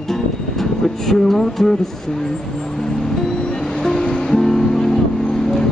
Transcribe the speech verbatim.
but you won't do the same.